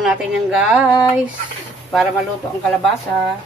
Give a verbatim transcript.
natin yan guys para maluto ang kalabasa.